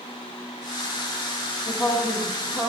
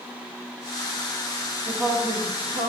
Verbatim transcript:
If I could